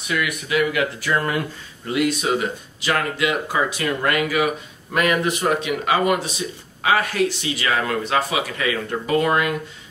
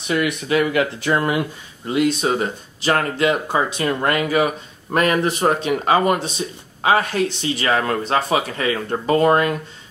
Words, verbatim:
Series. Today we got the German release of the Johnny Depp cartoon Rango. Man, this fucking, I wanted to see, I hate C G I movies. I fucking hate them. They're boring.